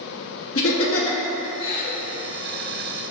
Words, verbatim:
(no speech)